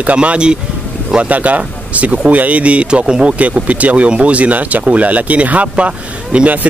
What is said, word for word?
Kamaji wataka sikukuu ya Idi tuwakumbuke kupitia huyo mbuzi na chakula, lakini hapa nimeathiri